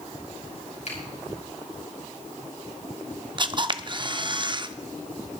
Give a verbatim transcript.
(no speech)